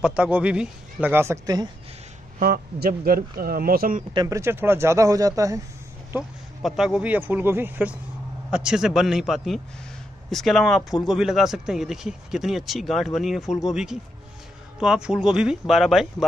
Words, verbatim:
पत्ता गोभी भी लगा सकते हैं। हाँ, जब गर्म मौसम टेम्परेचर थोड़ा ज़्यादा हो जाता है तो पत्ता गोभी या फूल गोभी फिर अच्छे से बन नहीं पाती हैं। इसके अलावा आप फूल गोभी लगा सकते हैं। ये देखिए कितनी अच्छी गांठ बनी है फूल गोभी की। तो आप फूल गोभी भी बारह बाई